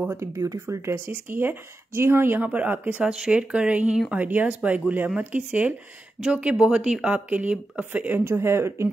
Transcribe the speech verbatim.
बहुत ही beautiful dresses की है। जी हाँ, यहाँ पर आपके साथ शेयर कर रही हूँ आइडियाज़ बाय गुल अहमद की सेल, जो कि बहुत ही आपके लिए जो है